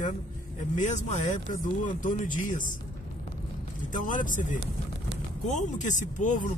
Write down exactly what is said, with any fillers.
É a mesma época do Antônio Dias. Então olha pra você ver como que esse povo não